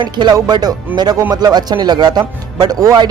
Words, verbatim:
खेला हूँ, बट मेरे को मतलब अच्छा नहीं लग रहा था। बट वो आईडी